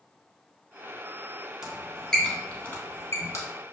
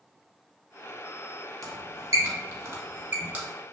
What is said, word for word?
(no speech)